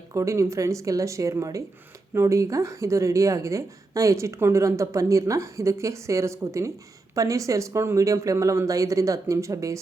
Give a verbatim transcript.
ಕೊಡಿ, ನಿಮ್ಮ ಫ್ರೆಂಡ್ಸ್ಗೆಲ್ಲ ಶೇರ್ ಮಾಡಿ. ನೋಡಿ ಈಗ ಇದು ರೆಡಿ ಆಗಿದೆ. ನಾನು ಹೆಚ್ಚಿಟ್ಕೊಂಡಿರೋಂಥ ಪನ್ನೀರನ್ನ ಇದಕ್ಕೆ ಸೇರಿಸ್ಕೋತೀನಿ. ಪನ್ನೀರ್ ಸೇರಿಸ್ಕೊಂಡು ಮೀಡಿಯಮ್ ಫ್ಲೇಮಲ್ಲಿ ಒಂದು ಐದರಿಂದ ಹತ್ತು ನಿಮಿಷ ಬೇಯಿಸಿ